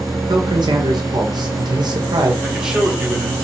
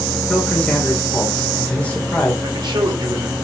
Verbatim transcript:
Phil couldn't gather his pulse, and was surprised that it showed he was